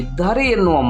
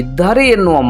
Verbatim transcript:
ಇದ್ದಾರೆ ಎನ್ನುವ